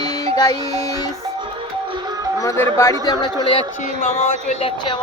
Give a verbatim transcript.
Guys আমাদের বাড়িতে আমরা চলে যাচ্ছি, মামাও চলে যাচ্ছে।